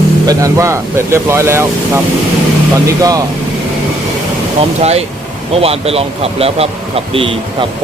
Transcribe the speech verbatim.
เป็นอันว่าเสร็จเรียบร้อยแล้วครับตอนนี้ก็พร้อมใช้เมื่อวานไปลองขับแล้วครับขับดีครับ